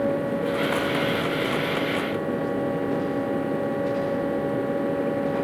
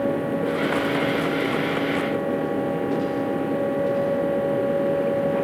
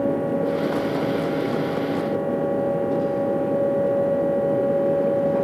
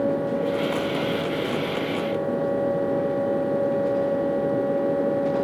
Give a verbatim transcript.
(no speech)